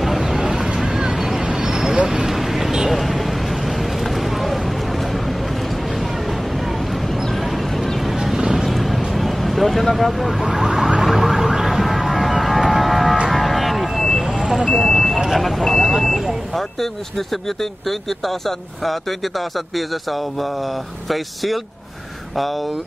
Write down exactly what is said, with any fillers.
Все на правду. Our team is distributing twenty thousand uh, twenty thousand pieces of uh, face shield. Uh,